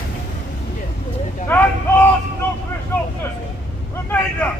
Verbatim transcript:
Stand past, not Christopherson! Remainder!